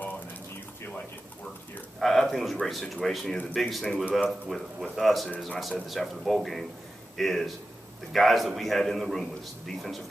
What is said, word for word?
And then do you feel like it worked here? I, I think it was a great situation. You know, the biggest thing with us, with, with us is, and I said this after the bowl game, is the guys that we had in the room with us, the defensive